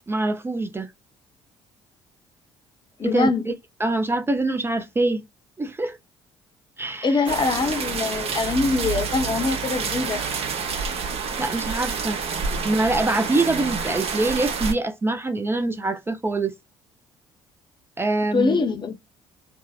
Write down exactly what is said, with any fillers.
معرفوش ده. ايه ده؟ بجد؟ إيه؟ اه مش عارفه ازاي انا مش عارفاه. ايه ده؟ لا انا عايز الاغاني، كام اغنيه كده جديده. لا مش عارفه. ما لا ابعتيه ده البلاي ليست دي اسمعها لان انا مش عارفاه خالص. أم... تقولي لي.